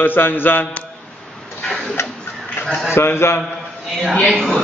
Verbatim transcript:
二三三，三三。